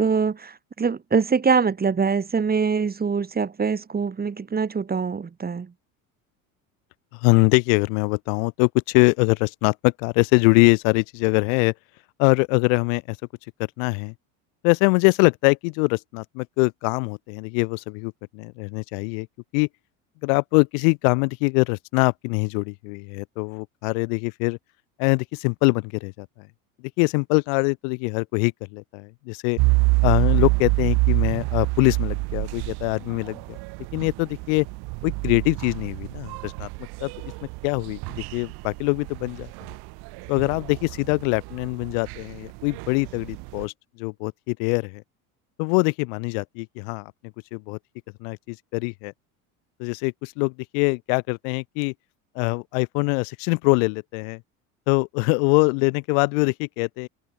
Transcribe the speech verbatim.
तो मतलब इससे क्या मतलब है? समय, रिसोर्स या फिर स्कोप में कितना छोटा होता है? हाँ, देखिए अगर मैं बताऊँ तो कुछ अगर रचनात्मक कार्य से जुड़ी ये सारी चीज़ें अगर है और अगर हमें ऐसा कुछ करना है, तो ऐसे मुझे ऐसा लगता है कि जो रचनात्मक काम होते हैं देखिए वो सभी को करने रहने चाहिए क्योंकि अगर आप किसी काम में देखिए अगर रचना आपकी नहीं जुड़ी हुई है तो वो कार्य देखिए फिर अ, देखिए सिंपल बन के रह जाता है। देखिए सिंपल कार्य तो देखिए हर कोई ही कर लेता है। जैसे अ, लोग कहते हैं कि मैं अ, पुलिस में लग गया, कोई कहता है आर्मी में लग गया। लेकिन ये तो देखिए कोई क्रिएटिव चीज़ नहीं हुई ना, रचनात्मकता तो इसमें क्या हुई कि देखिए बाकी लोग भी तो बन जाते हैं। तो अगर आप देखिए सीधा अगर लेफ्टिनेंट बन जाते हैं या कोई बड़ी तगड़ी पोस्ट जो बहुत ही रेयर है, तो वो देखिए मानी जाती है कि हाँ, आपने कुछ बहुत ही खतरनाक चीज़ करी है। तो जैसे कुछ लोग देखिए क्या करते हैं कि अ, आईफ़ोन सिक्सटीन प्रो ले लेते हैं, तो वो लेने के बाद भी वो देखिए कहते हैं